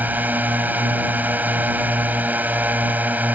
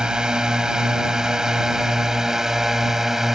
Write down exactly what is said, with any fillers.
(no speech)